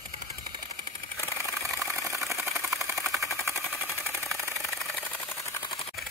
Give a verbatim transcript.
(no speech)